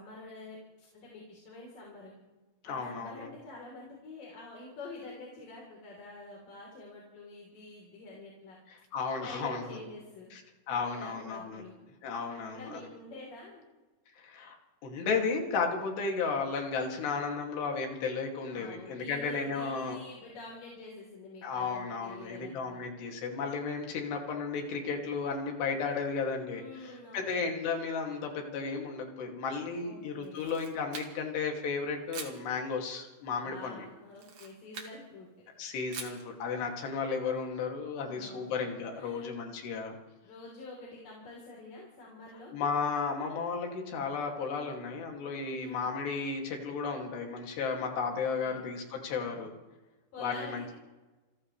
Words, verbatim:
Summer అంటే మీకిష్టమైన summer. Summer అవునవును. అంటే చాలా మందికి ఆహ్, ఇంకో విధంగా చిరాకు కదా! అబ్బా! చెమట్లు ఇది, ఇది అని అట్లా క్లైమేట్ అవునవును. చేంజెస్, అలాంటి అవునవునవును. వర్కులు. అట్లా అవునవును. మీకుండేదా? ఉండేది. కాకపోతే ఇగ వాళ్ళని కలిసిన ఆనందంలో అవేం తెలవకుండేది. అవును. ఎందుకంటే ఇది నేను ఇది డామినేట్ చేసేసింది మిగతాదంతా అవునవును. ఇది తిరిగేదంతా. డామినేట్ చేసేది. మళ్ళీ మేము చిన్నప్పటి నుండి క్రికెట్‌లు అన్నీ బయట ఆడేది గదండీ! హ్మ్. పెద్దగా అవును. ఎండ మీద అంత పెద్దగా ఏమి ఉండకపోయేది. మళ్ళీ ఈ ఓకే. ఋతువులో ఇంకా అన్నిటికంటే ఫేవరెట్ మ్యాంగోస్ మామిడి పండ్లు. Wow! Okay. Seasonal fruit. Seasonal fruit. అది నచ్చని వాళ్ళు ఎవరు ఉండరు. అది సూపర్ ఓకే. ఇంకా. రోజు మంచిగా రోజు ఒకటి కంపల్సరీయా సమ్మర్‌లో? మా అమ్మమ్మ వాళ్ళకి చాలా పొలాలున్నాయి. అందులో ఈ హ్మ్. మామిడి చెట్లు గూడా ఉంటాయి. మంచిగా మా తాతయ్య గారు ఓకే. తీసుకొచ్చేవారు. వాటిని పొలాలకి మంచి